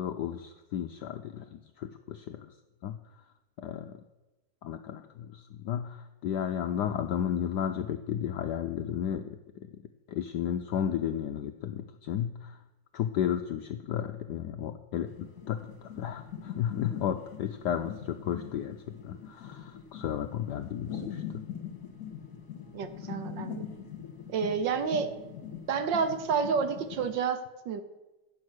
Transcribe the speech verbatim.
oluşması inşa edilen çocukla şey arasında, e, ana karakter arasında. Diğer yandan adamın yıllarca beklediği hayallerini eşinin son dileğini yerine getirmek için çok da yaratıcı bir şekilde e, o ele, ta, ta, ta, ortaya çıkarması çok hoştu gerçekten. Kusura bakma, ben dilim sürçtü. Yok canım, ben de. Ee, yani ben birazcık sadece oradaki çocuğa sinirlendim.